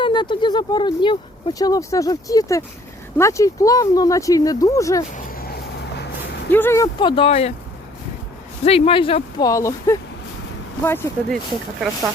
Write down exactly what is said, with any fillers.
А тоді за пару днів почало все жовтіти, наче й плавно, наче й не дуже. І вже й обпадає. Вже й майже обпало. Бачите, дивіться, яка краса.